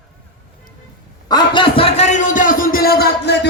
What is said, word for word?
आपल्या सहकारी उद्या असून दिल्या जात नाही.